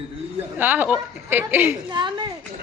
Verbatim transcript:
ਆਹੋ